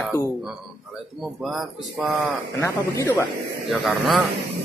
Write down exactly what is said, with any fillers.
Itu. Nah, kalau itu mau bagus Pak. Kenapa begitu Pak? Ya karena